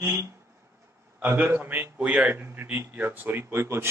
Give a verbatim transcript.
कि अगर हमें कोई आइडेंटिटी या सॉरी कोई क्वेश्चन